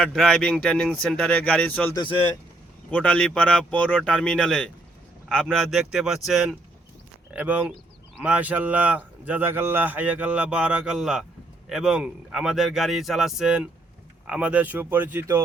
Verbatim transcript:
Driving training সেন্টারে গাড়ি চলতেছে কোটালীপাড়া পৌর টার্মিনালে আপনারা দেখতে পাচ্ছেন। এবং মাশাআল্লাহ, জাযাকাল্লাহ, হায়াকাল্লাহ, বারাকাল্লাহ। এবং আমাদের গাড়ি চালাচ্ছেন আমাদের সুপরিচিত